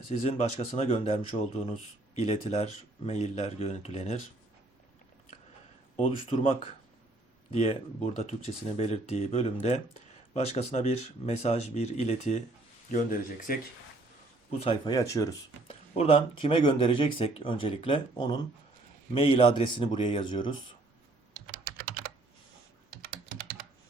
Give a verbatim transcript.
sizin başkasına göndermiş olduğunuz iletiler, mailler görüntülenir. Oluşturmak diye burada Türkçesini belirttiği bölümde başkasına bir mesaj, bir ileti göndereceksek bu sayfayı açıyoruz. Buradan kime göndereceksek öncelikle onun mail adresini buraya yazıyoruz.